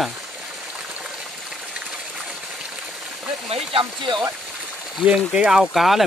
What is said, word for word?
Hết mấy trăm triệu ấy. Riêng cái ao cá này